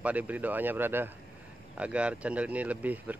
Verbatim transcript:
Pada beri doanya berada agar channel ini lebih ber